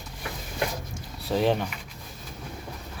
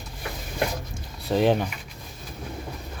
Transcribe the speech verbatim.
So yan o.